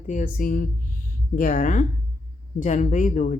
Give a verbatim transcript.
ਤੇ ਅਸੀਂ ਗਿਆਰਾਂ ਜਨਵਰੀ ਦੋ